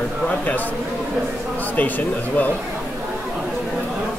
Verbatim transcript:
broadcast station as well.